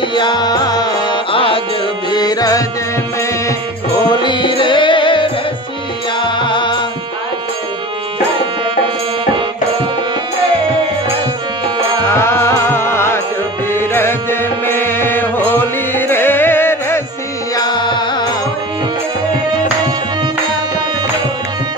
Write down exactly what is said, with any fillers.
आज बीरज में होली रे रसिया, आज बीरज में होली रे रसिया।